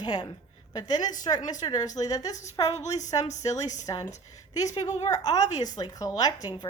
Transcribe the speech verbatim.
him. But then it struck Mister Dursley that this was probably some silly stunt. These people were obviously collecting for